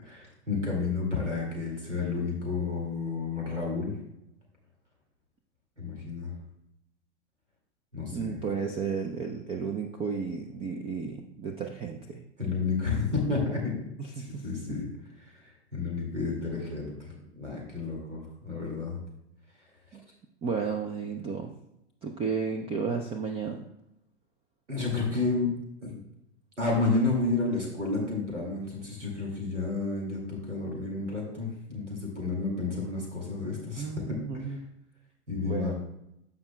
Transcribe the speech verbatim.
un camino para que él sea el único Raúl. Imagino. No sé. Mm, Puede ser el, el- el único y, y- y detergente. El único. Sí, sí, sí. El único y detergente. Nada, qué loco, la verdad. Bueno, manito, ¿tú qué, qué vas a hacer mañana? Yo creo que. Ah, mañana voy a ir a la escuela temprano, entonces yo creo que ya, ya toca dormir un rato antes de ponerme a pensar unas cosas de estas. Mm, Y de va. Bueno,